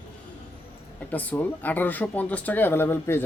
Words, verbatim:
একটা সোল আঠারোশো পঞ্চাশ টাকা অ্যাভেলেবেল পেয়ে